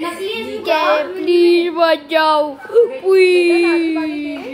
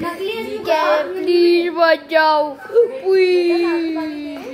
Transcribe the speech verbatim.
Please Bachao.